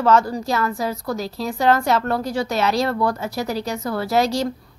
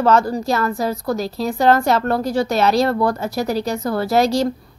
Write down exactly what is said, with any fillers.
बाद उनके आंसर्स को देखें। इस तरह से आप लोगों की जो तैयारी है वो बहुत अच्छे तरीके से हो जाएगी।